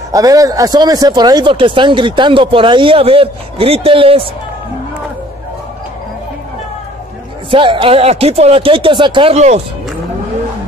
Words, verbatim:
A ver, asómese por ahí porque están gritando por ahí. A ver, gríteles. Aquí por aquí hay que sacarlos.